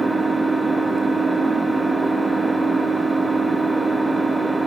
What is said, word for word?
(no speech)